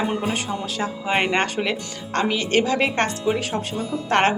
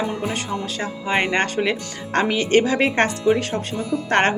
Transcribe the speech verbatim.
এমন কোনো সমস্যা হয় না। আসলে আমি এভাবেই কাজ করি, সবসময় খুব তাড়াহুড়ো